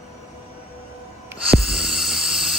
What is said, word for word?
(no speech)